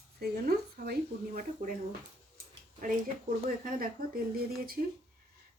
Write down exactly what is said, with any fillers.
সেই জন্য সবাই পূর্ণিমাটা করে নেব। আর এই যে করবো, এখানে দেখো তেল দিয়ে দিয়েছি,